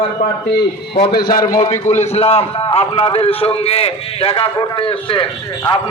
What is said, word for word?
প্রার্থী প্রফেসর মফিকুল ইসলাম আপনাদের সঙ্গে দেখা করতে এসেছেন।